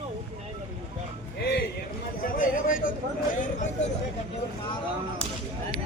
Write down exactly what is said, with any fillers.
ఏ